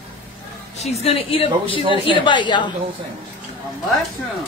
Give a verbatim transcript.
She's gonna eat a. She's gonna eat a bite, y'all. The whole sandwich. A mushroom.